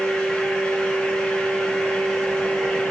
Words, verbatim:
(no speech)